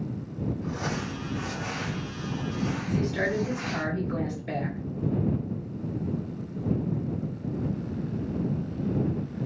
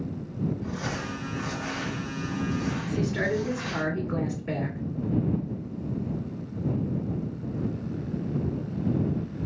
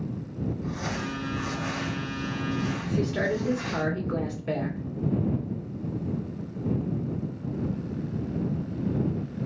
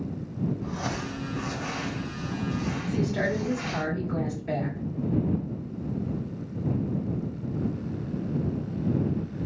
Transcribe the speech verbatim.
As he started his car, he glanced back.